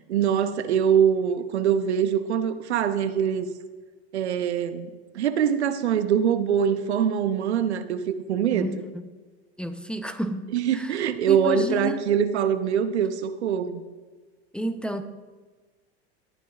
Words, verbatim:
Nossa, eu quando eu vejo, quando fazem aqueles é, representações do robô em forma humana, eu fico com medo. Uhum. Eu fico. Eu olho para Imagina. aquilo e falo, meu Deus, socorro. Então,